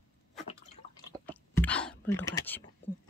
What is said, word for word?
물도 같이 먹고.